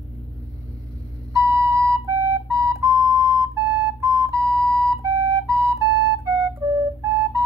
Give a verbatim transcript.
(no speech)